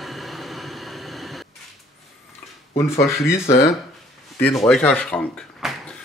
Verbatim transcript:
und verschließe den Räucherschrank.